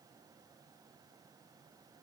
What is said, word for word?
(no speech)